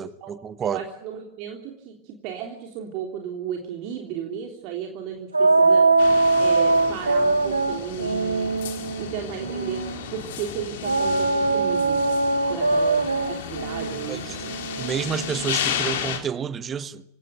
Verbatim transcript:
Eu concordo. Agora, no momento que que perde-se um pouco do equilíbrio nisso, aí é quando a gente precisa, eh, parar um pouquinho e e tentar entender por que que a gente tá sendo tão consumido por aquela atividade ali. Mesmo as pessoas que criam conteúdo disso